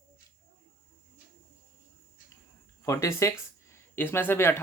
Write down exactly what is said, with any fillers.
forty six, इसमें से भी अठारह